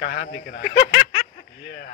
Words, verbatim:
कहाँ दिख रहा है? ये